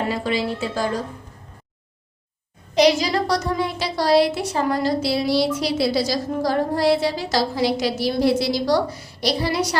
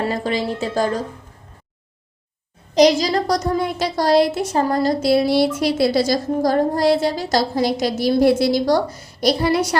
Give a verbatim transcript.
রান্না করে নিতে পারো। এর জন্য প্রথমে একটা কড়াইতে সামান্য তেল নিয়েছি। তেলটা যখন গরম হয়ে যাবে তখন একটা ডিম ভেজে নিব। এখানে